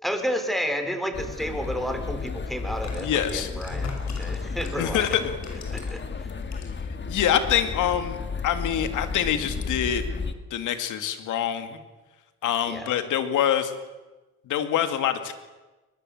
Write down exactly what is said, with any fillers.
I was gonna say I didn't like the stable, but a lot of cool people came out of it. Yes. Like Brian. Yeah, I think. Um, I mean, I think they just did the Nexus wrong. Um, yeah. But there was there was a lot of